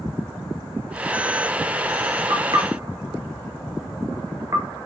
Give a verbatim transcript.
(no speech)